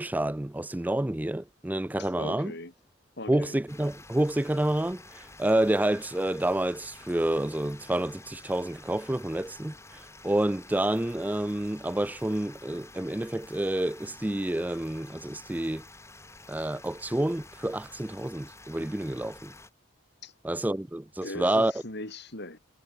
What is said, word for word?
Schaden aus dem Norden hier, einen Katamaran, Okay. Okay. Hochseekata- Hochseekatamaran, äh, der halt äh, damals für also zweihundertsiebzigtausend gekauft wurde vom letzten. Und dann ähm, aber schon äh, im Endeffekt äh, ist die, ähm, also ist die äh, Auktion für achtzehntausend über die Bühne gelaufen. Weißt du, und das war, Das ist nicht schlecht.